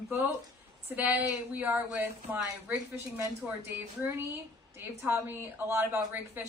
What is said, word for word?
Boat. Today we are with my rig fishing mentor, Dave Rooney. Dave taught me a lot about rig fishing.